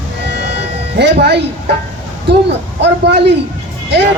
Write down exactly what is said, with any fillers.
हे भाई, तुम और बाली एक